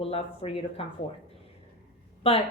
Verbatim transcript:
would love for you to come forward. But